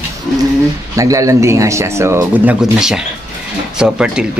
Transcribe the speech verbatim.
Mm-hmm. Naglalandi nga siya. So, good na good na siya. So, fertile